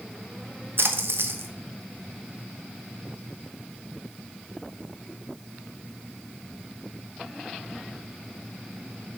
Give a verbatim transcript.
(no speech)